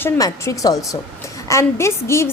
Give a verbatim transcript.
matrix also, and this gives